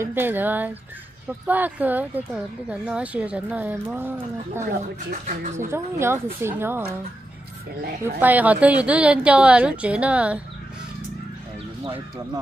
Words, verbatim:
准备的爸爸哥在等在等那些人那么那大，始终nhỏ thì xì nhỏ, bay họ tớiอยู่tới trên châu à lúc chuyện à.